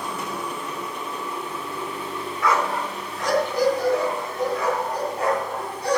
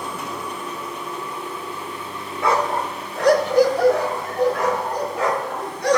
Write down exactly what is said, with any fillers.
(no speech)